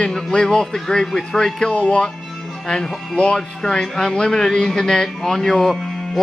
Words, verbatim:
Live off the grid with three kilowatt and live stream unlimited internet on your